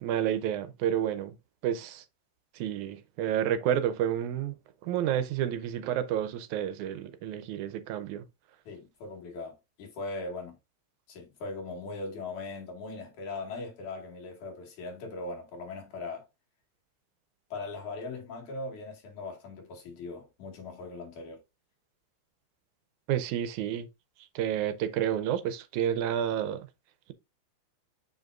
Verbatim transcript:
Mala idea, pero bueno, pues sí, eh, recuerdo, fue un, como una decisión difícil para todos ustedes el elegir ese cambio. Sí, fue complicado. Y fue, bueno, sí, fue como muy de último momento, muy inesperado. Nadie esperaba que Milei fuera presidente, pero bueno, por lo menos para, para las variables macro viene siendo bastante positivo, mucho mejor que lo anterior. Pues sí, sí, te, te creo, ¿no? Pues tú tienes la,